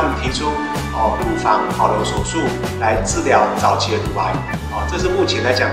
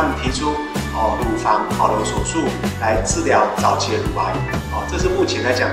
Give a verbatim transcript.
提出哦乳房保留手术来治疗早期的乳癌，哦，这是目前来讲